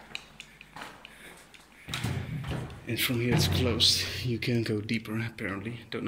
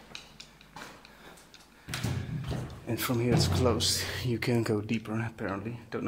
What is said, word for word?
And from here it's closed. You can go deeper apparently. Don't know.